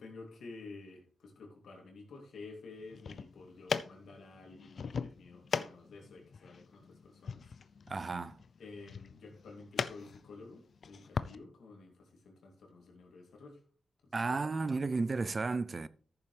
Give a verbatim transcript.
tengo que pues, preocuparme ni por jefes, ni por yo mandar a alguien, el miedo de eso, de que se vaya con otras personas. Ajá. Eh, yo actualmente soy psicólogo educativo con énfasis en trastornos del neurodesarrollo. Entonces, ah, mira qué interesante.